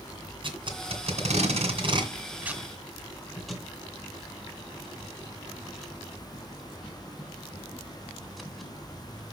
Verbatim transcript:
(no speech)